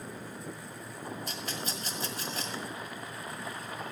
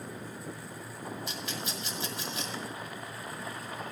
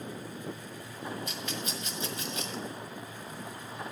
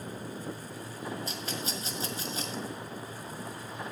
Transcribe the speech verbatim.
(no speech)